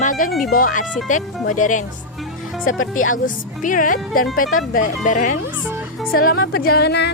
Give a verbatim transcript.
magang di bawah arsitek modern seperti August Pirret dan Peter Behrens. Selama perjalanan